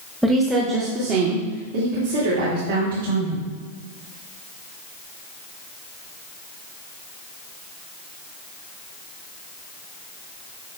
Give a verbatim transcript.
But he said just the same that he considered I was bound to join him.